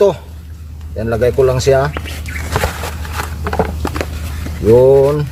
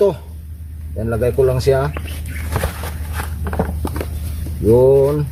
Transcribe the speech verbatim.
sakto. Yan, lagay ko lang siya. Yun.